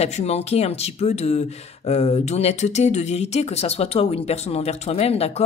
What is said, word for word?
t'as pu manquer un petit peu de euh, d'honnêteté, de vérité, que ça soit toi ou une personne envers toi-même, d'accord ?